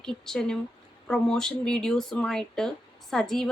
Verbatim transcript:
കിച്ചനും promotion വീഡിയോസുമായിട്ട് സജീവ